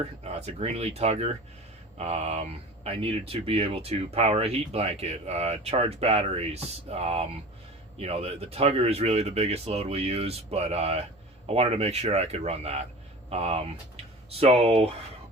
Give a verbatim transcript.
Uh, it's a Greenlee Tugger. Um, I needed to be able to power a heat blanket, uh, charge batteries. Um, you know, the, the Tugger is really the biggest load we use, but uh, I wanted to make sure I could run that. Um, so